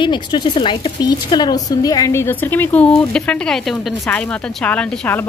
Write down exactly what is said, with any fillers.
next వచ్చేసి light peach colour వస్తుంది and ఇది వచ్చరికి మీకు డిఫరెంట్ గా అయితే ఉంటుంది సారీ మాత్రం చాలా అంటే చాలా